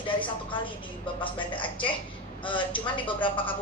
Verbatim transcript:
dari satu kali di pas Banda Aceh, uh, cuman di beberapa kabupaten